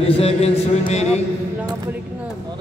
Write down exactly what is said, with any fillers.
Thirty seconds remaining.